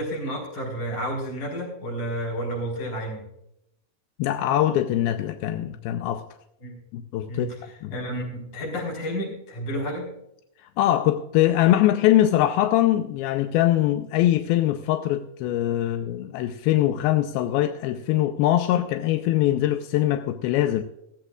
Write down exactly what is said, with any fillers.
فيلم اكتر، عودة الندلة ولا ولا بلطية العايمة؟ لأ، عودة الندلة كان كان أفضل. إمم، إمم. بلطية العايمة. آمم، تحب أحمد حلمي؟ تحب له حاجة؟ آه، كنت أنا مع أحمد حلمي صراحةً يعني كان أي فيلم في فترة ألفين وخمسة لغاية ألفين واتناشر كان أي فيلم ينزل له في السينما كنت لازم